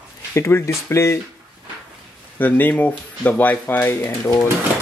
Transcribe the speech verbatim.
It will display the name of the Wi-Fi and all.